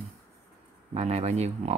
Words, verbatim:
bài này bao nhiêu? Một